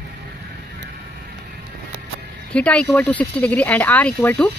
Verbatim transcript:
theta equal to sixty degree and r equal to